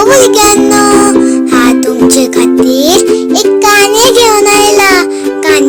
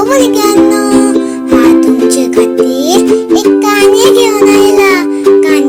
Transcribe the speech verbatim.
मुलग्यांनो, हा तुमच्या खातीर एक गाणे घेऊन आयला.